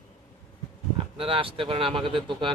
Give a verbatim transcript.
আপনারা আসতে পারেন আমাদের দোকান